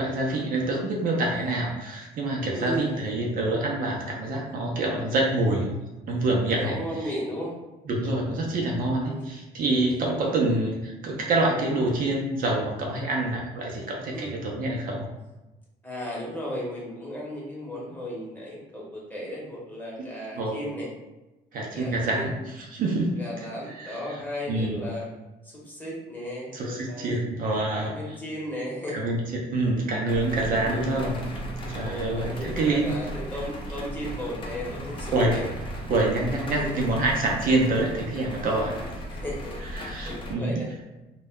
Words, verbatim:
Loại gia vị đấy tớ không biết miêu tả thế nào, nhưng mà, kiểu, gia Ừm. vị đấy tớ ăn vào tớ cảm giác nó, kiểu, nó dậy mùi, nó vừa miệng Nó này. ngon miệng, đúng không? Đúng rồi, nó rất chi là ngon ấy. Thì cậu có từng c cái loại cái đồ chiên dầu mà cậu hay ăn là loại gì? Cậu có thể kể Ừm. cho tớ nghe được không? À, đúng rồi, mình cũng ăn những cái món hồi nãy cậu vừa kể đấy, một là gà Ồ, chiên này, gà chiên, gà gà rán. chiên, gà rán, đó, hai nữa Ừm. là xúc xích nè, Xúc rồi xích là chiên, cá wow! viên chiên nè. Cá viên chiên, ừm, cá nướng, cá rán, đúng không? Trời Ừm, ơi, thế rồi cái là rồi tôm tôm chiên bột nè, tôm hùm sụt Uầy, nè. uầy, nhắc nhắc nhắc đến cái món hải sản chiên tớ lại thấy thèm rồi cơ. Mình cũng vậy Ừm. đấy.